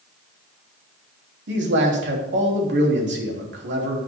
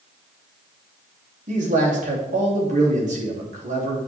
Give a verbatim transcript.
These last have all the brilliancy of a clever,